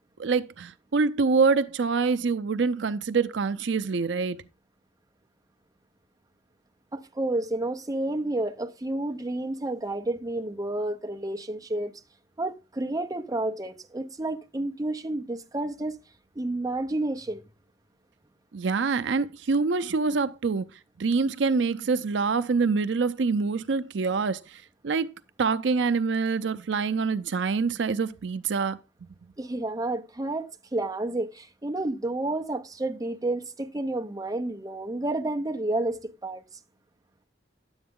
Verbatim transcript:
like pull toward a choice you wouldn't consider consciously, right? Of course, you know, same here. A few dreams have guided me in work, relationships, or creative projects. It's like intuition discussed as imagination. Yeah, and humor shows up too. Dreams can make us laugh in the middle of the emotional chaos, like talking animals or flying on a giant slice of pizza. Yeah, that's classic. You know, those abstract details stick in your mind longer than the realistic parts.